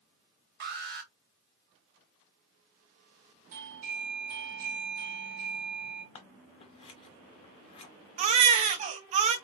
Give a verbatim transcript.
(no speech)